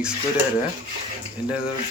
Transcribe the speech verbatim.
mix করে রে এটা